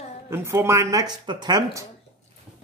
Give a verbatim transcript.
And for my next attempt,